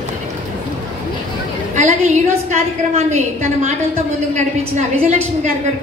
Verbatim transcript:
అలాగే ఈ రోజు కార్యక్రమాన్ని తన మాటలతో ముందుకు నడిపించిన విజయలక్ష్మి గారు